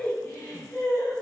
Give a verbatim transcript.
(no speech)